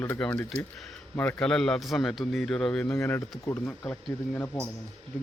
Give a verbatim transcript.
എടുക്കാൻ വേണ്ടിയിട്ട് മഴക്കാലം അല്ലാത്ത സമയത്ത് നീരുറവിൽ നിന്ന് ഇങ്ങനെ എടുത്ത് കൊടുന്ന് കളക്ട് ചെയ്ത് ഇങ്ങനെ പോകണം. ഇത്